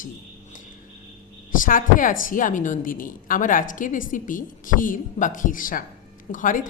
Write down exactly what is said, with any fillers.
সাথে আছি আমি নন্দিনী। আমার আজকের রেসিপি ক্ষীর বা ক্ষীরসা। ঘরে